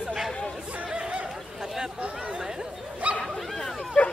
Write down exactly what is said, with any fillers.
Ça fait beaucoup de mal.